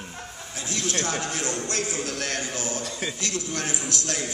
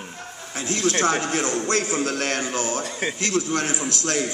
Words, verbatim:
and he was trying to get away from the landlord. He was running from slavery.